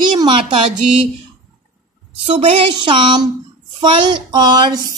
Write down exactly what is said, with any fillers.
कि माताजी सुबह शाम फल और